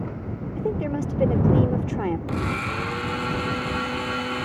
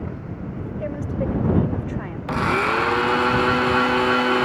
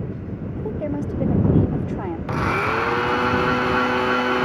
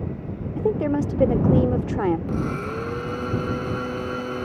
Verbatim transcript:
I think there must have been a gleam of triumph.